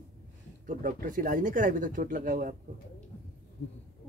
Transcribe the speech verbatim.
तो डॉक्टर से इलाज नहीं करा अभी तक, चोट लगा हुआ आपको?